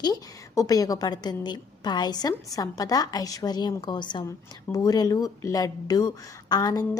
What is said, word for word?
చేయడానికి ఉపయోగపడుతుంది. పాయసం సంపద ఐశ్వర్యం కోసం, బూరెలు, లడ్డు ఆనంద